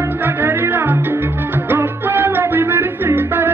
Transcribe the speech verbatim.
(no speech)